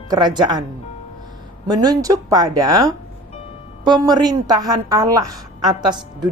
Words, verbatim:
kerajaan, menunjuk pada pemerintahan Allah atas dunia.